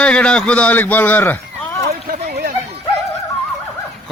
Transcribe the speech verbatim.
केटा कुदा अलिक बल गरेर